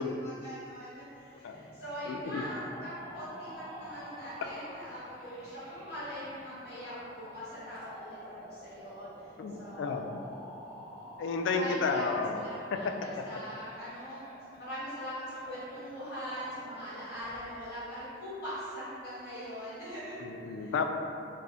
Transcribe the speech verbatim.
mga gano'n. So ayun nga, kaunti-unti lang ano natin, ah, push, 'wag mong akalain na mamaya o bukas tatawag ulit ako sa'yo. So, Oo. Hihintayin kita, maraming oo. salamat basta ano, maraming salamat sa kuwentuhan, sa mga ala-ala na wala pa ring kupas hanggang ngayon. Mm, tap